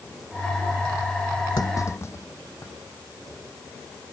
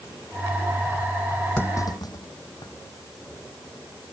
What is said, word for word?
(no speech)